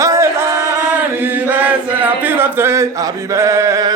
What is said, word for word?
Happy birthday, happy birthday.